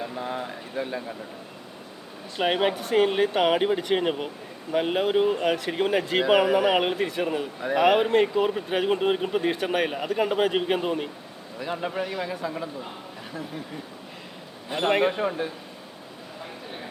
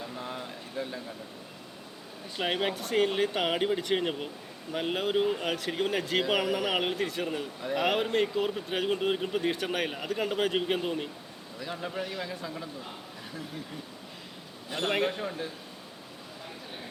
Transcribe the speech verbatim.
ഇതെല്ലാം കണ്ടിട്ടുണ്ട്. ക്ലൈമാക്സ് സീനിൽ താടി പഠിച്ചു കഴിഞ്ഞപ്പോൾ നല്ല ഒരു ശരിക്കും നജീബാണെന്നാണ് ആളുകൾ തിരിച്ചറിഞ്ഞത്. ആ ഒരു മേക്ക് ഓവർ പൃഥ്വിരാജ് കൊണ്ടുവന്നിരിക്കും പ്രതീക്ഷിച്ചിട്ടുണ്ടായില്ല. അത് കണ്ടപ്പോൾ നജീബിക്കാൻ തോന്നി. അത് കണ്ടപ്പോൾ എനിക്ക് ഭയങ്കര സങ്കടം തോന്നി. സന്തോഷമുണ്ട്.